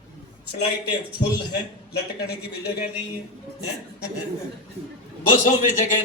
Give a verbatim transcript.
फ्लाइटें full है, लटकने की भी जगह नहीं है, है? बसों में जगह